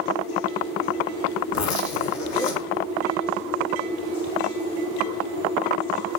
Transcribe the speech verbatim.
(no speech)